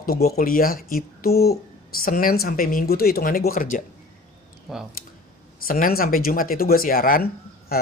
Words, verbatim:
waktu gue kuliah itu Senin sampai Minggu tuh hitungannya gue kerja. Wow. Senin sampai Jumat itu gue siaran.